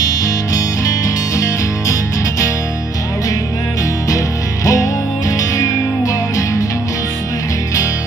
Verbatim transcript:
(no speech)